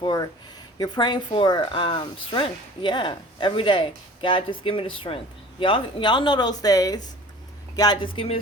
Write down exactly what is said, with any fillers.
for, you're praying for um, strength. Yeah, every day. God, just give me the strength. Y'all, y'all know those days. God, just give me the